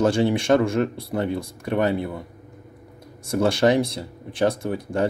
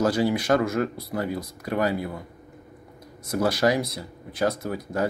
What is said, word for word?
Приложение Мишар уже установился. Открываем его. Соглашаемся участвовать далее.